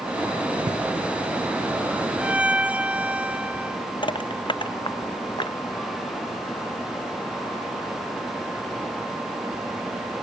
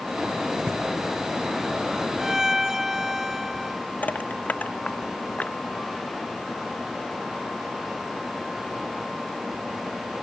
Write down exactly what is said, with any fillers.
(no speech)